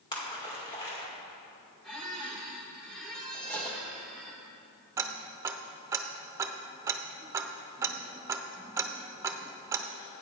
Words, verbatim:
(no speech)